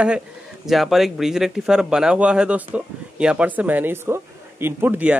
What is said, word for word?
है जहाँ पर एक ब्रिज रेक्टिफायर बना हुआ है दोस्तों, यहाँ पर से मैंने इसको इनपुट दिया